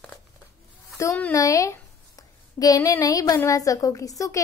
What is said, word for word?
तुम नए गहने नहीं बनवा सकोगी। શું કે